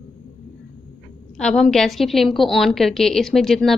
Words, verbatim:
अब हम गैस की फ्लेम को ऑन करके इसमें जितना